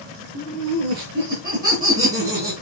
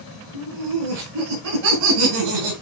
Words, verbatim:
(no speech)